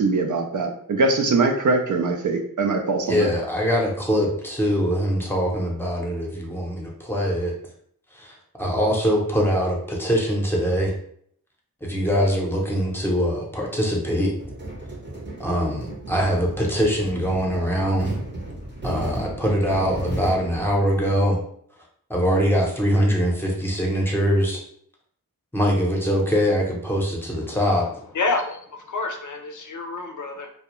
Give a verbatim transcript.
me about that. Augustus, am I correct or am I fake? Am I false on that? Yeah, I got a clip too of him talking about it if you want me to play it. I also put out a petition today. If you guys are looking to uh, participate, um, I have a petition going around. Uh, I put it out about an hour ago. I've already got three hundred fifty signatures. Mike, if it's okay, I could post it to the top. Yeah, of course, man. It's your room, brother.